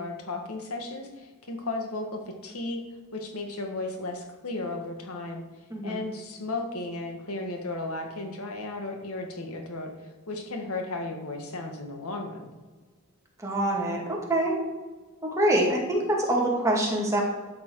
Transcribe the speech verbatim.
on talking sessions can cause vocal fatigue, which makes your voice less clear over time. Mm-hmm. And smoking and clearing your throat a lot can dry out or irritate your throat, which can hurt how your voice sounds in the long run. Got it. Okay. Well, great. I think that's all the questions that